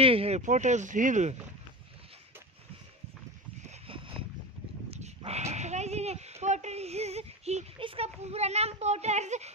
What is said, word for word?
Hey, Potter's Hill. Potter's Hill. He, इसका पूरा नाम Potter's